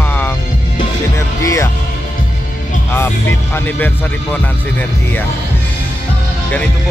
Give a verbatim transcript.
ang Sinergia. Uh, fifth anniversary po ng Sinergia. Ganito po